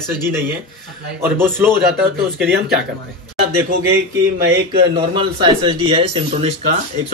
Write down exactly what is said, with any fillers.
SSD नहीं है और बहुत स्लो हो जाता है, तो उसके लिए हम क्या करते हैं। आप देखोगे कि मैं एक नॉर्मल सा एसएसडी है सिम्ट्रोनिक्स का एक